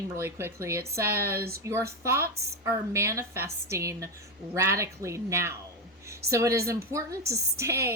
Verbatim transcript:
really quickly. It says, your thoughts are manifesting radically now. So it is important to stay